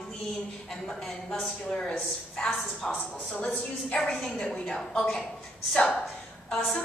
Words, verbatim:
lean and, and muscular as fast as possible. So let's use everything that we know. Okay, so uh, some